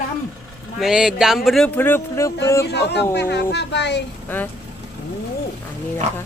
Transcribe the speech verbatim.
เมฆดำพรึบพรึบพรึบพรึบโอ้โหอ่ะอันนี้นะคะ